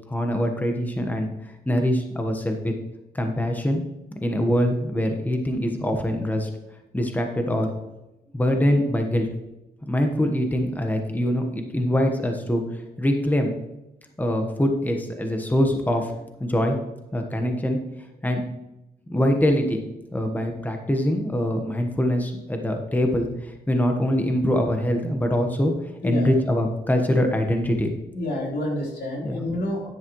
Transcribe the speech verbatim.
honor our tradition, and nourish ourselves with compassion in a world where eating is often rushed, distracted, or burdened by guilt. Mindful eating, uh, like you know, it invites us to reclaim uh, food as, as a source of joy, uh, connection, and vitality. Uh, by practicing uh, mindfulness at the table, we not only improve our health but also Yeah, enrich our cultural identity. yeah, I do understand. Yeah. And you know,